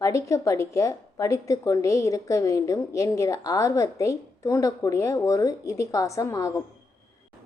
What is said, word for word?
படிக்க படிக்க படித்து கொண்டே இருக்க வேண்டும் என்கிற ஆர்வத்தை தூண்டக்கூடிய ஒரு இதிகாசம் ஆகும்.